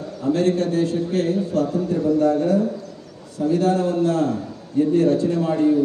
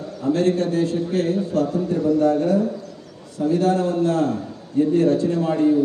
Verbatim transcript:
America ದೇಶಕ್ಕೆ ಸ್ವಾತಂತ್ರ್ಯ ಬಂದಾಗ ಸಂವಿಧಾನವನ್ನು ಎಲ್ಲಿ ರಚನೆ ಮಾಡಿ